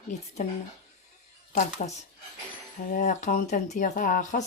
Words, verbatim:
يتتم طرطس. هذا قاونت انتيا خاص